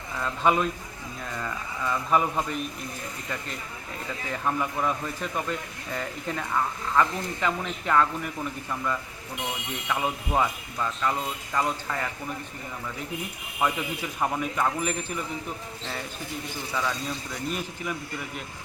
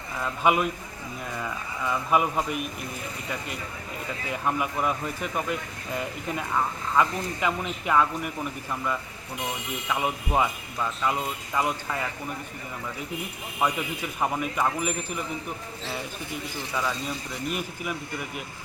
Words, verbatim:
ভালোই ভালোভাবেই এটাকে এটাতে হামলা করা হয়েছে। তবে এখানে আগুন তেমন একটি আগুনের কোনো কিছু আমরা কোনো যে কালো ধোঁয়া বা কালো কালো ছায়া কোনো কিছু আমরা দেখিনি। হয়তো ভিতরে সামান্য একটু আগুন লেগেছিল, কিন্তু সেটি কিন্তু তারা নিয়ন্ত্রণে নিয়ে এসেছিলেন। ভিতরে যে